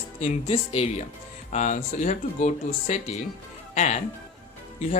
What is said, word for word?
in this area. Uh, so you have to go to setting and you